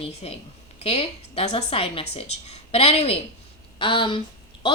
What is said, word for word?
anything. Okay, that's a side message. But anyway, um